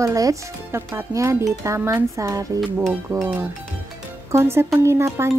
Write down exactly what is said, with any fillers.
College, tepatnya di Taman Sari Bogor. Konsep penginapannya